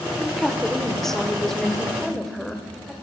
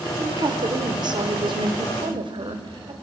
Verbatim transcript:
Caffeine sounded like mental hell at her.